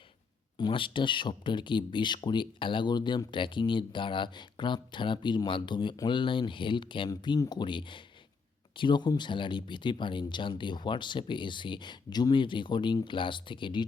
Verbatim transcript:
master সফটওয়্যারকে বেশ করে algorithm ট্র্যাকিংয়ের দ্বারা ক্রাফট থেরাপির মাধ্যমে অনলাইন হেলথ ক্যাম্পিং করে কীরকম স্যালারি পেতে পারেন জানতে হোয়াটসঅ্যাপে এসে জুমের রেকর্ডিং ক্লাস থেকে